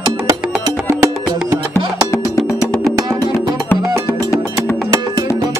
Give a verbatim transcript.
Yes, sir.